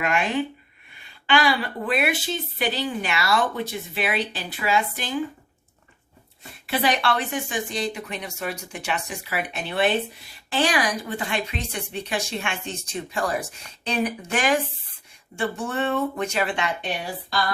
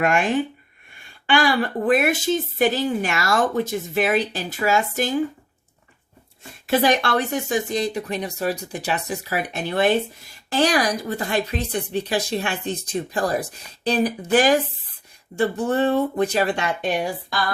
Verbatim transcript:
right? Um, where she's sitting now, which is very interesting, because I always associate the Queen of Swords with the Justice card anyways, and with the High Priestess because she has these two pillars. In this, the blue, whichever that is, um,